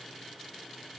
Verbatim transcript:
(no speech)